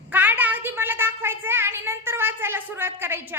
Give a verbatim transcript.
Card आधी मला दाखवायचंय आणि नंतर वाचायला सुरुवात करायची.